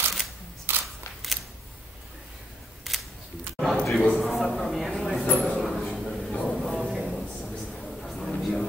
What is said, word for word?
Primo.